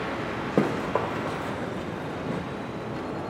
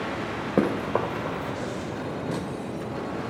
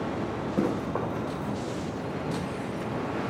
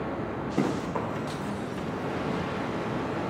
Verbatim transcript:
(no speech)